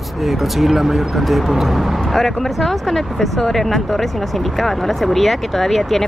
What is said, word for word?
Eh, conseguir la mayor cantidad de puntos, ¿no? Ahora, conversábamos con el profesor Hernán Torres y nos indicaba, ¿no?, la seguridad que todavía tiene